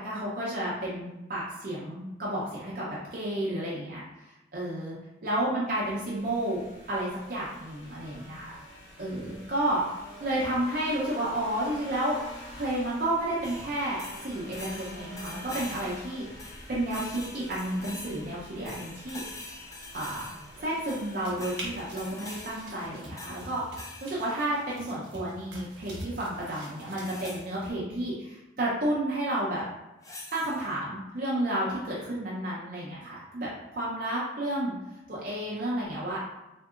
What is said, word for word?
ถ้าเขาก็จะเป็นปากเสียง กระบอกเสียงให้กับแบบเกย์ หรืออะไรอย่างเงี้ย เออ แล้วมันกลายเป็น symbol อะไรสักอย่างหนึ่ง อะไรอย่างเงี้ยค่ะ เออ ก็เลยทำให้รู้สึกว่า อ๋อ จริงๆ แล้วเพลงมันก็ไม่ได้เป็นแค่สื่อ entertainment ค่ะ มันก็เป็นอะไรที่เป็นแนวคิดอีกอันหนึ่ง เป็นสื่อแนวคิดอีกอันหนึ่งที่ อ่า แทรกซึมเราโดยที่แบบเราไม่ได้ตั้งใจ อะไรอย่างเงี้ยค่ะ แล้วก็รู้สึกว่าถ้าเป็นส่วนตัวนี่เพลงที่ฟังประจำเนี่ย มันจะเป็นเนื้อเพลงที่กระตุ้นให้เราแบบตั้งคำถามเรื่องราวที่เกิดขึ้นนั้นๆ อะไรอย่างเงี้ยค่ะ แบบความรัก เรื่องตัวเอง เรื่องอะไรอย่างเงี้ยว่า